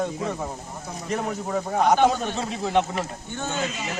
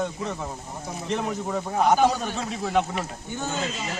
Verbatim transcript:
கூட இருப்பாங்க கீழே முடிச்சு கூட இருப்பாங்க ஆத்தா மட்டும் ரெக்கவர் பண்ணி போய் நான் பொண்ணு